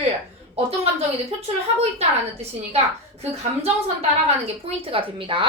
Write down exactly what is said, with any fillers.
어떤 감정이든 표출을 하고 있다라는 뜻이니까 그 감정선 따라가는 게 포인트가 됩니다.